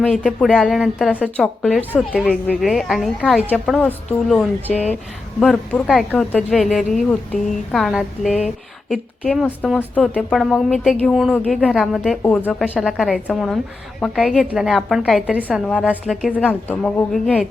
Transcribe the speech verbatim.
मग इथे पुढे आल्यानंतर असं चॉकलेट्स होते वेगवेगळे आणि खायच्या पण वस्तू, लोणचे, भरपूर काय काय होतं, ज्वेलरी होती, कानातले, इतके मस्त मस्त होते. पण मग मी ते घेऊन उगी घरामध्ये ओझं कशाला करायचं म्हणून मग काही घेतलं नाही. आपण काहीतरी सणवार असलं कीच घालतो, मग उगी घ्यायचं